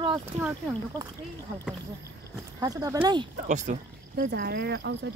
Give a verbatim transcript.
अस्ति अर्को हाँडो कस्तै खालको हुन्छ थाहा छ तपाईँलाई कस्तो त्यो झारेर आउँछ